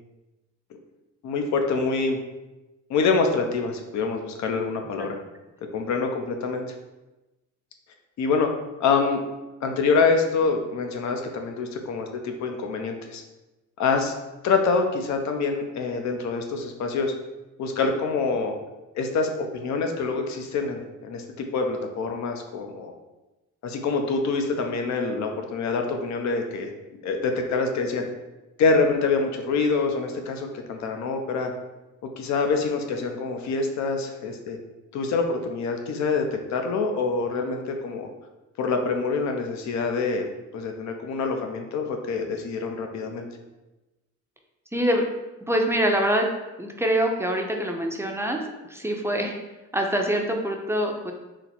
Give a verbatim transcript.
Muy fuerte, muy muy demostrativa, si pudiéramos buscarle alguna palabra. Exacto. Te comprendo completamente. Y bueno, am, anterior a esto, mencionabas que también tuviste como este tipo de inconvenientes. ¿Has tratado quizá también, eh, dentro de estos espacios, buscar como estas opiniones que luego existen en en este tipo de plataformas? Como así como tú tuviste también el la oportunidad de dar tu opinión de que, eh, detectaras que decían que de repente había muchos ruidos, o en este caso que cantaran ópera, o quizá vecinos que hacían como fiestas, este, ¿tuviste la oportunidad quizá de detectarlo, o realmente como por la premura y la necesidad de, pues, de tener como un alojamiento fue que decidieron rápidamente? Sí, de pues mira, la verdad, creo que ahorita que lo mencionas, sí fue hasta cierto punto, pues